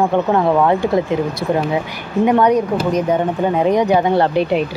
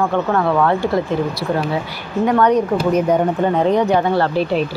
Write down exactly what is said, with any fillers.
மக்களுக்கும் நாங்கள் வாழ்த்துக்களை தெரிவிச்சுக்கிறோங்க. இந்த மாதிரி இருக்கக்கூடிய தருணத்தில் நிறைய ஜாதகங்கள் அப்டேட் ஆகிட்டு